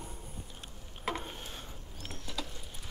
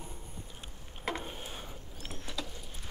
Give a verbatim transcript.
(no speech)